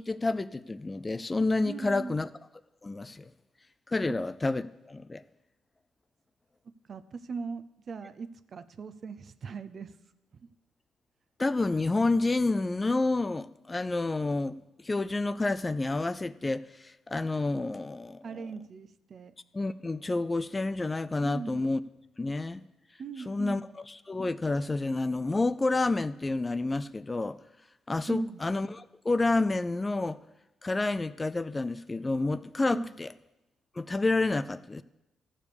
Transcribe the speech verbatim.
て食べてるので、そんなに辛くなかったと思いますよ。彼らは食べてたので。そっか、私もじゃあいつか挑戦したいです。多分日本人の、あの、標準の辛さに合わせて、あの、アレンジして。うんうん、調合してるんじゃないかなと思うんですよね。うんそんなものすごい辛さじゃないの。蒙古ラーメンっていうのありますけど、あそ、うんあの蒙古ラーメンの辛いの一回食べたんですけど、もう辛くて、もう食べられなかったです。